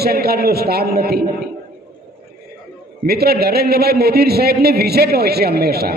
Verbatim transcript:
શંકાનું સ્થાન નથી. મિત્ર, નરેન્દ્રભાઈ મોદી સાહેબની વિઝિટ હોય છે હંમેશા.